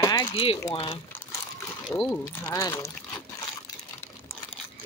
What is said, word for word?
I get one. Ooh, honey.